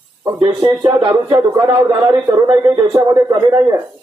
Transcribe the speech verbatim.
पण देशीच्या दारूच्या दुकानावर जाणारी तरुणाई काही देशामध्ये कमी नाहीये.